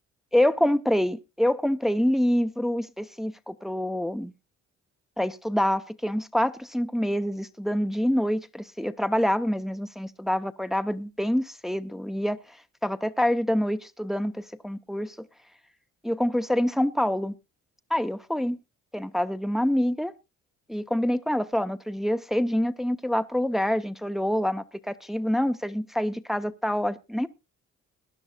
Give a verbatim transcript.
Eu comprei, eu comprei livro específico para estudar, fiquei uns quatro, cinco meses estudando dia e noite. Eu trabalhava, mas mesmo assim eu estudava, acordava bem cedo, ia, ficava até tarde da noite estudando para esse concurso, e o concurso era em São Paulo. Aí eu fui, fiquei na casa de uma amiga e combinei com ela, falou, oh, no outro dia, cedinho, eu tenho que ir lá pro lugar. A gente olhou lá no aplicativo, não, se a gente sair de casa tal, nem